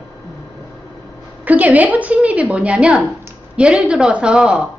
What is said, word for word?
그게 외부 침입이 뭐냐면 예를 들어서